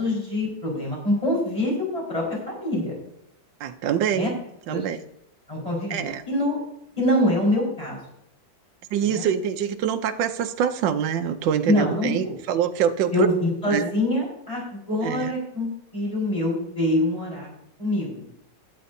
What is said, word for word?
de problema com convívio com a própria família. Ah, também, Né, também. é um convívio É. e no e não é o meu caso, Isso, eu né. entendi que tu não tá com essa situação, né, eu tô entendendo Não, não bem, tô. falou que é o teu Eu vim problema, né. sozinha, É. agora que um filho meu veio morar comigo.